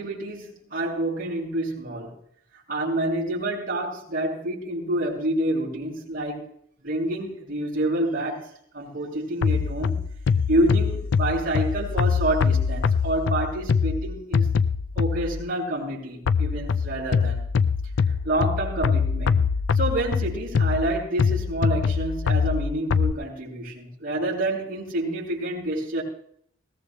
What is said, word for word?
Activities are broken into small, unmanageable tasks that fit into everyday routines like bringing reusable bags, compositing at home, using bicycle for short distance, or participating in occasional community events rather than long-term commitment. So when cities highlight these small actions as a meaningful contribution rather than insignificant gesture,